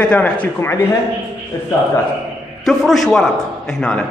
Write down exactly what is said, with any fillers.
انا احكي لكم عليها الثابتات. تفرش ورق هنا